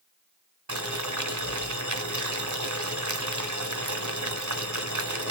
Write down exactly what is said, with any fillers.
(no speech)